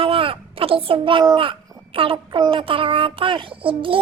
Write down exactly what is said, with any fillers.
పరిశుభ్రంగా కడుక్కున్న తర్వాత ఇడ్లీ